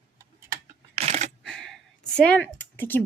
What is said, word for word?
Це такі